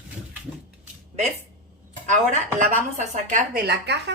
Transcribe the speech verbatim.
¿Ves? Ahora la vamos a sacar de la caja